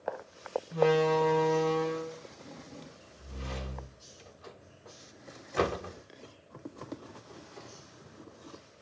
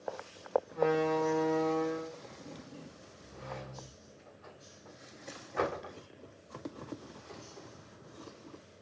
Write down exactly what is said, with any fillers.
(no speech)